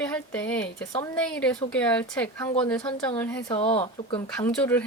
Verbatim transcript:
할 때 이제 썸네일에 소개할 책 한 권을 선정을 해서 조금 강조를